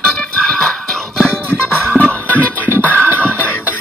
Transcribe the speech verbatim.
(no speech)